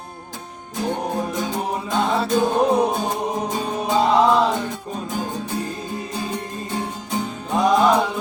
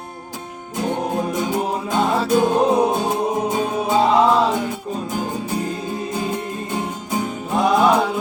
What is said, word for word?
বলবো না গো আর কোনদিন ভালো